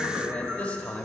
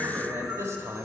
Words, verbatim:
So at this time,